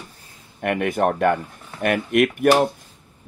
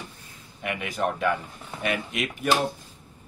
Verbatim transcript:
and it's all done. And if your